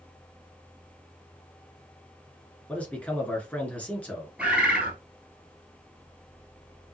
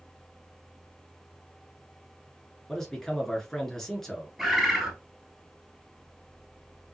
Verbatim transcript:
What has become of our friend Jacinto?